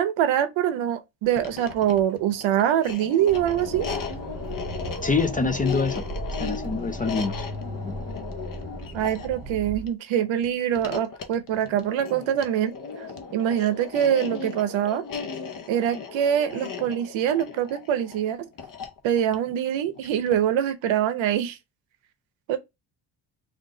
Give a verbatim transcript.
parar por no, de, o sea, por usar Didi o algo así. Sí, están haciendo eso, están haciendo eso algunos. Ay, pero qué, qué peligro. Ah, pues por acá, por la costa también. Imagínate que lo que pasaba era que los policías, los propios policías, pedían un Didi y luego los esperaban ahí.